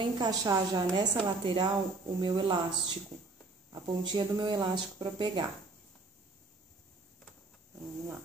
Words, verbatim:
encaixar já nessa lateral o meu elástico, a pontinha do meu elástico para pegar. Vamos lá.